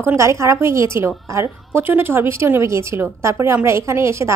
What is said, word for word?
তখন গাড়ি খারাপ হয়ে গিয়েছিল আর প্রচণ্ড ঝড় বৃষ্টিও নেমে গিয়েছিল। তারপরে আমরা এখানে এসে